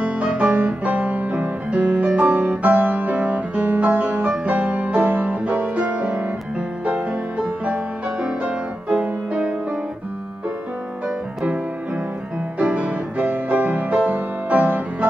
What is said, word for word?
(no speech)